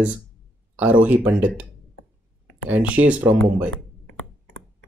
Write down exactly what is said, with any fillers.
is Arohi Pandit and she is from Mumbai.